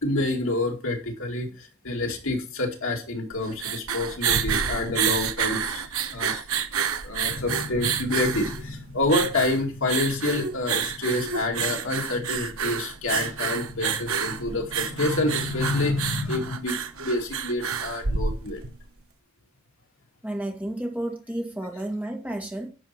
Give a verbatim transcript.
may ignore practically realistic such as incomes, responsibilities, and the long-term uh, uh, sustainability. Over time, financial uh, stress and uh, uncertainties can turn patients into the frustration, especially if big basic needs are not met. When I think about the following my passion,